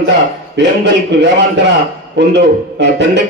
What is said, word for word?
ವೇಮಗಲ್ ಗ್ರಾಮಾಂತರ ಒಂದು ತಂಡಕ್ಕೆ